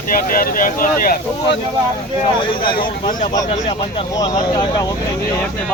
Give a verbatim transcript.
પંચાવન